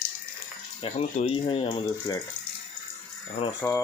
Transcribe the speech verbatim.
এখনও তৈরি হয়নি আমাদের ফ্ল্যাট, এখনও সব